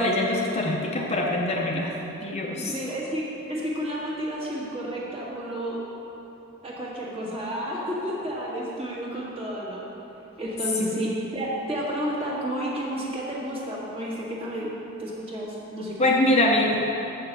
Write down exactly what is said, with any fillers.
leyendo sus tarjeticas para aprendérmelas. Dios. Sí, es que, es que con la motivación correcta uno a cualquier cosa estudio con todo, ¿no? Entonces sí, sí. Te, te voy a preguntar, ¿cómo y qué música te gusta? Porque dice que también te escuchas música. Pues mira, mi